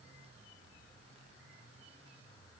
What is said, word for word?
(no speech)